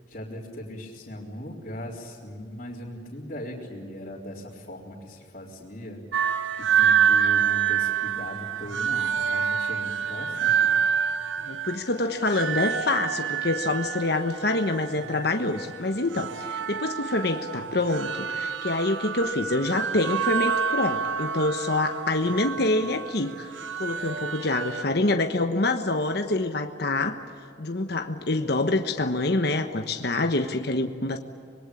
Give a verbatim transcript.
Já deve ter visto isso em algum lugar, assim, mas eu não tinha ideia que era dessa forma que se fazia e tinha que manter esse cuidado todo, não. Mas achei muito interessante. Por isso que eu tô te falando, não é fácil, porque é só misturar água e farinha, mas é trabalhoso. Mas então, depois que o fermento tá pronto, que aí o que que eu fiz? Eu já tenho o fermento pronto, então eu só alimentei ele aqui. Coloquei um pouco de água e farinha, daqui a algumas horas ele vai estar, tá de um, ele dobra de tamanho, né, a quantidade, ele fica ali com